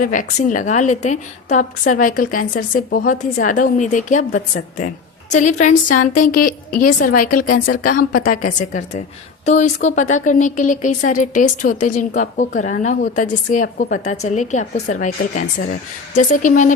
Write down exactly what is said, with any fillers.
Vaccine लगा लेते हैं तो आप सर्वाइकल कैंसर से बहुत ही ज़्यादा उम्मीद है कि आप बच सकते हैं। चलिए फ्रेंड्स, जानते हैं कि ये सर्वाइकल कैंसर का हम पता कैसे करते हैं। तो इसको पता करने के लिए कई सारे टेस्ट होते हैं जिनको आपको कराना होता है, जिससे आपको पता चले कि आपको सर्वाइकल कैंसर है। जैसे कि मैंने